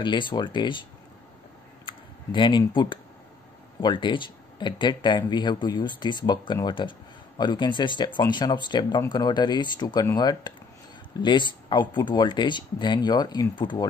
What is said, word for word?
less voltage than input voltage, at that time we have to use this buck converter, or you can say step function of step down converter is to convert less output voltage than your input voltage.